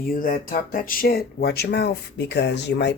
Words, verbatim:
You that talk that shit, watch your mouth, because you might